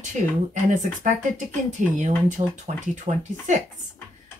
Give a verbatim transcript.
two and is expected to continue until twenty twenty-six.